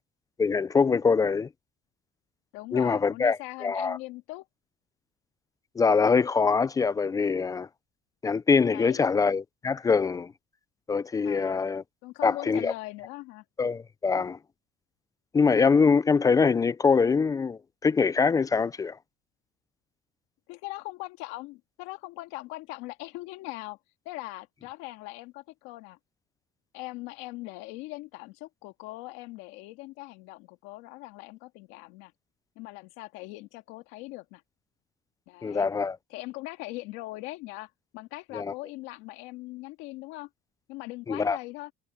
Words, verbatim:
Mình hạnh phúc với cô đấy. Đúng Nhưng mà rồi, vấn muốn đề đi xa hơn anh là nghiêm túc. giờ là hơi khó chị ạ, bởi vì, à, nhắn tin thì cứ Đấy. trả lời nhát gừng, rồi thì, À, ờ, cũng không gặp muốn thì trả niệm lời nữa hả? ừ, vâng. Nhưng mà em em thấy là hình như cô đấy, ưm, thích người khác hay sao chị ạ? Cái cái đó không quan trọng, cái đó không quan trọng, quan trọng là em như nào. Tức là rõ ràng là em có thích cô nè, em em để ý đến cảm xúc của cô, em để ý đến cái hành động của cô, rõ ràng là em có tình cảm nè, nhưng mà làm sao thể hiện cho cô thấy được nè. Dạ Đấy, vâng. thì em cũng đã thể hiện rồi đấy nhỉ, bằng cách là Dạ. cô im lặng mà em nhắn tin, đúng không? Nhưng mà đừng quá Dạ. dày thôi.